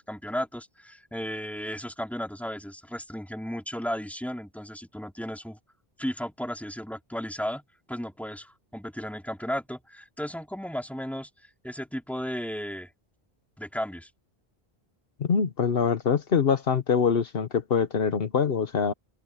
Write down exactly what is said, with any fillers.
campeonatos. Eh, esos campeonatos a veces restringen mucho la adición, entonces si tú no tienes un FIFA, por así decirlo, actualizado, pues no puedes competir en el campeonato. Entonces son como más o menos ese tipo de, de cambios. Mm, Pues la verdad es que es bastante evolución que puede tener un juego. O sea,